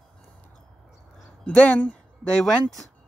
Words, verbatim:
Then they went